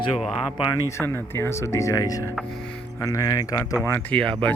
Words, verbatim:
જો આ પાણી છે ને ત્યાં સુધી જાય છે અને કાં તો વાંથી આ બાજુ